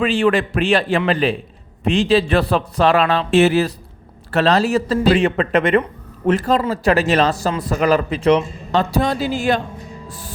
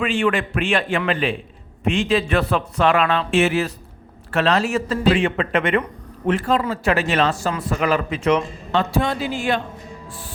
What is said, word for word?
പുൽപ്പള്ളിയുടെ Priya M L A P J Joseph സാറാണ്. Aries കലാലയത്തിൻ്റെ പ്രിയപ്പെട്ടവരും ഉദ്ഘാടന ചടങ്ങിൽ ആശംസകൾ അർപ്പിച്ചു. അത്യാധുനിക